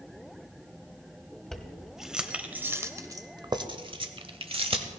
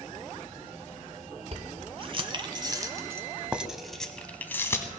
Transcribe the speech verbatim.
(no speech)